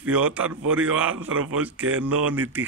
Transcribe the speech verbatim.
ποιότητα μπορεί ο άνθρωπος και ενώνει τη